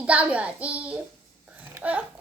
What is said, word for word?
기다려야지.